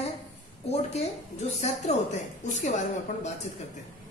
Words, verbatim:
Court के जो क्षेत्र होते हैं उसके बारे में अपन बातचीत करते हैं।